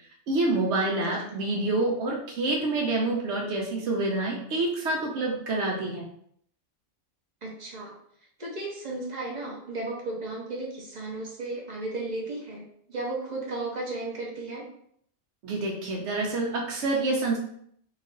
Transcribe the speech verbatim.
ये mobile app, video और खेत में डेमो प्लॉट जैसी सुविधाएं एक साथ उपलब्ध कराती हैं। अच्छा, तो ये संस्थाएं ना डेमो प्रोग्राम के लिए किसानों से आवेदन लेती है या वो खुद गांव का चयन करती है? जी देखिए, दरअसल अक्सर ये